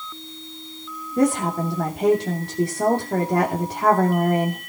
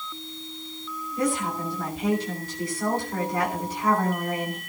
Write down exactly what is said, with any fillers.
This happened to my patron to be sold for a debt of a tavern wherein